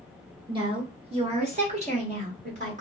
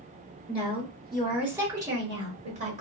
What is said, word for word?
"No, you are a secretary now," replied